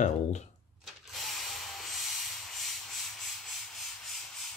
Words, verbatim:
held